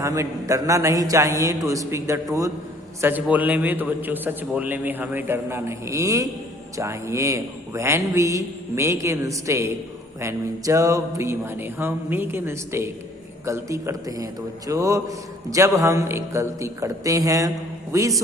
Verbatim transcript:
हमें डरना नहीं चाहिए टू स्पीक द ट्रूथ, सच बोलने में। तो बच्चों सच बोलने में हमें डरना नहीं चाहिए। When we make a mistake, when mean जब, वी माने हम, मेक ए मिस्टेक गलती करते हैं। तो बच्चों जब हम एक गलती करते हैं, वी